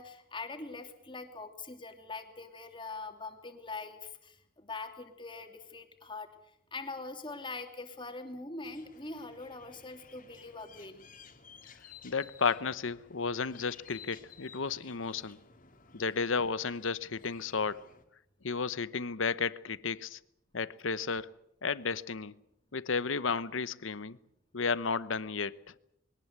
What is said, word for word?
added left like oxygen, like they were uh, bumping life back into a defeat heart. And also, like for a moment, we allowed ourselves to believe again. That partnership wasn't just cricket, it was emotion. Jadeja wasn't just hitting short, he was hitting back at critics, at pressure, at destiny, with every boundary screaming, "We are not done yet."